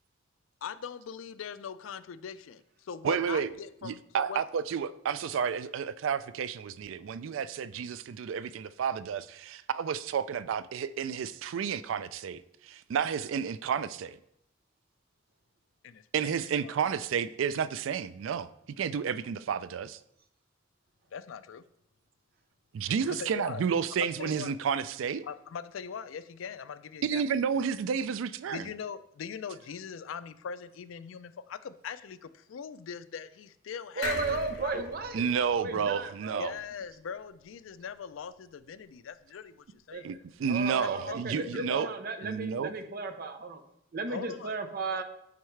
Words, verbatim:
I don't believe there's no contradiction. So Wait, what wait, I wait. get from You- so I, I what thought you were. I'm so sorry. A, a clarification was needed. When you had said Jesus can do everything the Father does, I was talking about i- in his pre-incarnate state, not his in incarnate state. in his In his pre-incarnate, incarnate state, it's not the same. No, he can't do everything the Father does. that's not true. I'm gonna Jesus tell you cannot why. do those I'm about to things tell when you his why. incarnate state. I'm I'm about to tell you why. Yes, he can. I'm about to give you an He didn't example. even know when his day of his Did you return. know? Do you know Jesus is omnipresent even in human form? I could actually could prove this that he still Wait, has. wait, wait, wait, what? No, Wait, bro. nah, bro. No. Yes, bro. Jesus never lost his divinity. That's literally what you're saying. Hold on, hold No. on. Okay, You, you hold no. on. Let, let me let me No. clarify. Hold on. Let me Hold just on. clarify